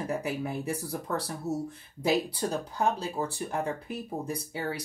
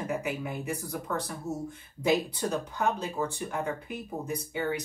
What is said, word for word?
that they made. This is a person who they, to the public or to other people, this Aries